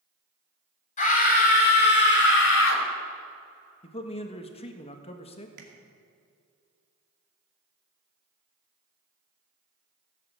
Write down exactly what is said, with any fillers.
He put me under his treatment October sixth.